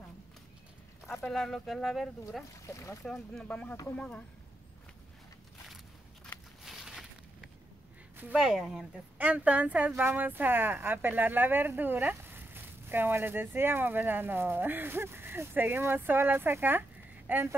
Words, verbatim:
a pelar lo que es la verdura, pero no sé dónde nos vamos a acomodar. Vaya, gente, entonces vamos a, a pelar la verdura. Como les decíamos, ¿verdad? No, seguimos solas acá. Entonces,